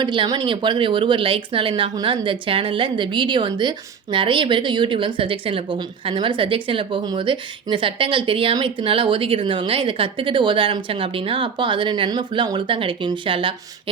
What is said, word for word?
மட்டும் இல்லாமல் நீங்கள் போடுற ஒரு ஒரு லைக்ஸ்னால என்ன ஆகும்னா இந்த சேனலில் இந்த வீடியோ வந்து நிறைய பேருக்கு யூடியூப்ல வந்து சஜெக்ஷனில் போகும். அந்த மாதிரி சஜெக்ஷனில் போகும்போது இந்த சட்டங்கள் தெரியாமல் இத்தனை நாளாக ஓதிக்கிட்டு இருந்தவங்க இதை கற்றுக்கிட்டு ஓத ஆரம்பித்தாங்க அப்படின்னா அப்போ அதில் நன்மை ஃபுல்லாக அவங்களுக்கு தான் கிடைக்கும் இன்ஷா அல்லாஹ்.